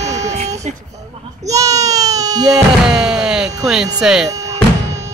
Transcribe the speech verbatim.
Yay! Yay! Quinn said.